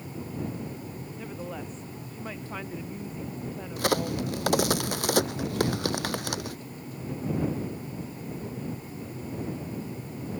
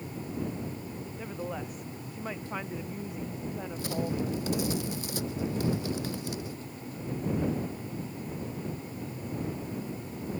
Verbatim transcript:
Nevertheless, she might find it amusing to plan a ball for the future.